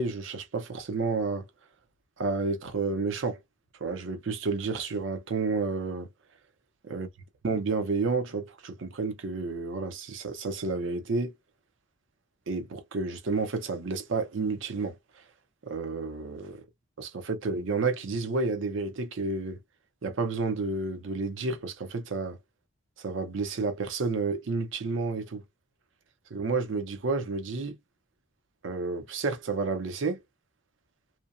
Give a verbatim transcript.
je cherche pas forcément à, à être euh, méchant. Tu vois, je vais plus te le dire sur un ton euh, euh, complètement bienveillant, tu vois, pour que tu comprennes que voilà, c'est ça, ça c'est la vérité et pour que justement, en fait, ça blesse pas inutilement. Euh, Parce qu'en fait, il y en a qui disent, ouais, il y a des vérités que il n'y a pas besoin de, de les dire parce qu'en fait, ça, ça va blesser la personne euh, inutilement et tout. Parce que moi, je me dis quoi? Je me dis, euh, certes, ça va la blesser,